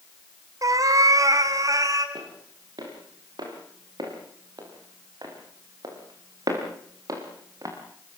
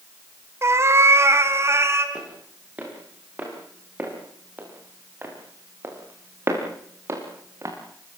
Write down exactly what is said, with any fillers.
(no speech)